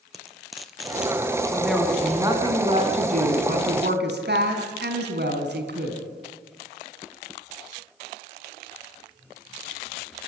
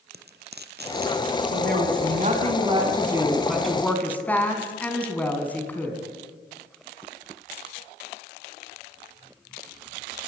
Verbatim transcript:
There was nothing left to do but to work as fast and as well as he could.